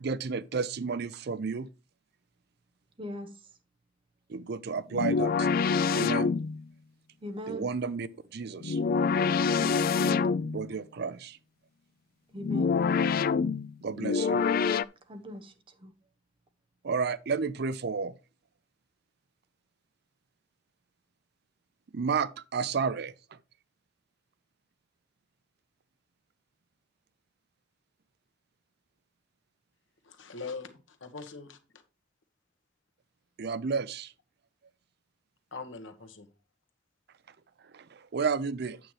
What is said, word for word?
getting a testimony from you. Yes. To go to apply that. Amen. Amen. The wonder made of Jesus. Body of Christ. Amen. God bless you. God bless you too. All right, let me pray for Mark Asare. Hello, Apostle. You are blessed. Amen, Apostle. Where have you been?